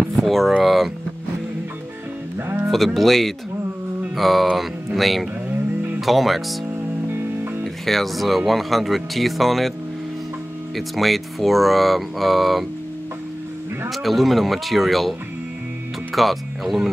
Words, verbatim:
for uh, for the blade uh, named Tomex. It has uh, one hundred teeth on it. It's made for uh, uh, aluminum material, to cut aluminum